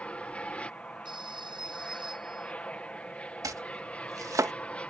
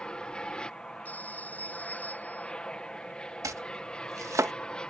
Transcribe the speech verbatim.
(no speech)